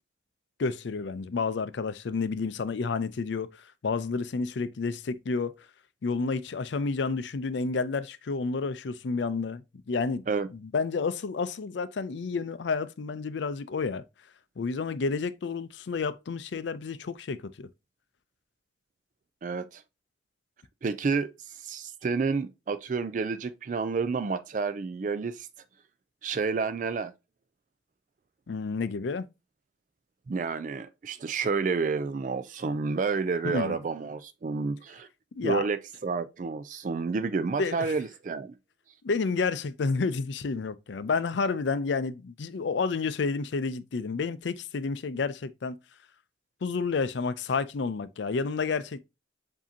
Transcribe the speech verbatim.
gösteriyor bence. Bazı arkadaşların ne bileyim sana ihanet ediyor. Bazıları seni sürekli destekliyor. Yoluna hiç aşamayacağını düşündüğün engeller çıkıyor. Onları aşıyorsun bir anda. Yani Evet. bence asıl asıl zaten iyi yönü hayatın bence birazcık o ya. O yüzden o gelecek doğrultusunda yaptığımız şeyler bize çok şey katıyor. Evet. Peki senin atıyorum gelecek planlarında materyalist şeyler neler? Hmm, ne gibi? Yani işte şöyle bir evim olsun, böyle bir Hmm. arabam olsun, Ya Rolex saatim olsun gibi gibi. be- Materyalist yani. benim gerçekten öyle bir şeyim yok ya. Ben harbiden yani c- o az önce söylediğim şeyde ciddiydim. Benim tek istediğim şey gerçekten huzurlu yaşamak, sakin olmak ya. Yanımda gerçek